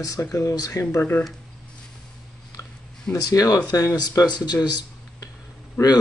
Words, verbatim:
It's like a little hamburger. And this yellow thing is supposed to just really